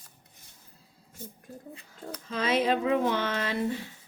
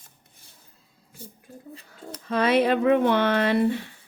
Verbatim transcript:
Hi everyone.